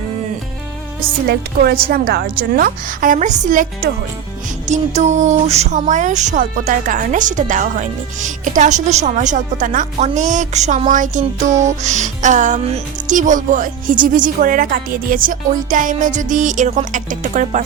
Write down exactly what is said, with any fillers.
Select করেছিলাম গাওয়ার জন্য, আর আমরা সিলেক্টও হই, কিন্তু সময়ের স্বল্পতার কারণে সেটা দেওয়া হয়নি। এটা আসলে সময় স্বল্পতা না, অনেক সময় কিন্তু কি বলবো হিজিবিজি করে এরা কাটিয়ে দিয়েছে। ওই টাইমে যদি এরকম একটা একটা করে